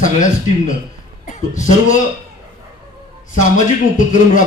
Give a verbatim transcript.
सगळ्याच टीमनं सर्व सामाजिक उपक्रम